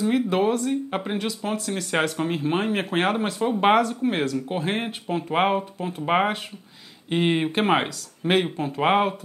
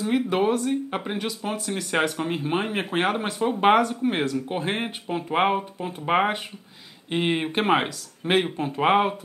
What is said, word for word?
dois mil e doze, aprendi os pontos iniciais com a minha irmã e minha cunhada, mas foi o básico mesmo. Corrente, ponto alto, ponto baixo e o que mais? Meio ponto alto.